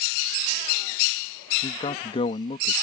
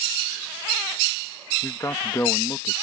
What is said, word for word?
You've got to go and look at